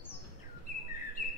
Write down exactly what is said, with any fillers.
(no speech)